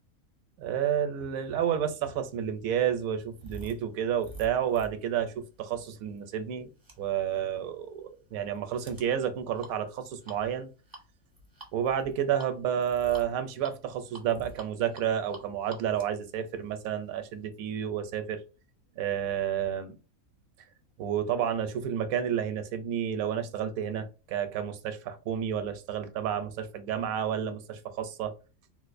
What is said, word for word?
آه، الاول بس اخلص من الامتياز واشوف دنيته وكده وبتاع، وبعد كده اشوف التخصص اللي يناسبني و يعني اما اخلص امتياز اكون قررت على تخصص معين، وبعد كده هبقى همشي بقى في التخصص ده بقى كمذاكرة او كمعادلة، لو عايز اسافر مثلا اشد فيه واسافر. آه، وطبعا اشوف المكان اللي هيناسبني، لو انا اشتغلت هنا ك- كمستشفى حكومي، ولا اشتغلت تبع مستشفى الجامعة، ولا مستشفى خاصة.